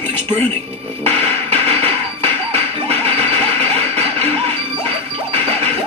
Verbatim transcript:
It's burning.